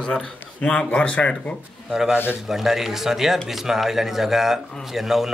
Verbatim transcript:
sir उहाँ घर साइडको र बहादुर भण्डारी सदियार बीचमा ऐलानी जग्गा या नौ